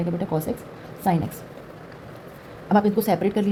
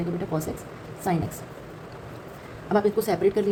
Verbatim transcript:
बेटा cos x sine x. अब आप इसको सेपरेट कर लीजिए।